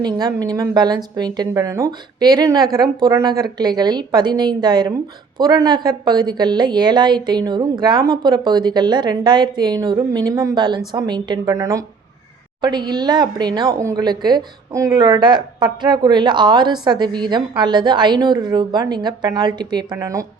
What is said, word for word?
நீங்கள் minimum balance maintain பண்ணணும். பெருநகரம் புறநகர் கிளைகளில் பதினைந்தாயிரம், புறநகர் பகுதிகளில் ஏழாயிரத்தி ஐநூறும், கிராமப்புற பகுதிகளில் ரெண்டாயிரத்தி ஐநூறும் மினிமம் பேலன்ஸாக மெயின்டைன் பண்ணணும். அப்படி இல்லை அப்படின்னா உங்களுக்கு உங்களோட பற்றாக்குறையில் ஆறு சதவீதம் அல்லது ஐநூறு ரூபாய் நீங்கள் பெனால்ட்டி பே பண்ணணும்.